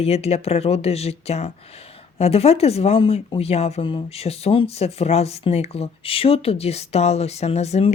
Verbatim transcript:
є для природи житта. А давайте з вами уявимо, що сонце враз зникло. Що тоді сталося на землі?